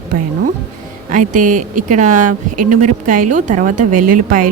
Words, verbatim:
మర్చిపోయాను. అయితే ఇక్కడ ఎండుమిరపకాయలు, తర్వాత వెల్లుల్లిపాయలు